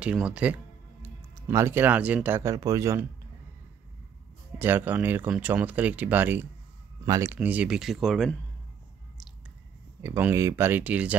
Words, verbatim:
এটির মধ্যে মালিকের আর্জেন্ট টাকার প্রয়োজন, যার কারণে এরকম চমৎকার একটি বাড়ি মালিক নিজে বিক্রি করবেন এবং এই বাড়িটির